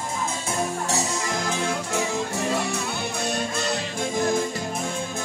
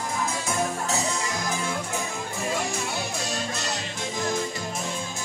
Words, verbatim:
(no speech)